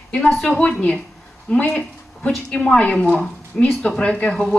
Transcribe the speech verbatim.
І на сьогодні ми, хоч і маємо місто, про яке говоримо,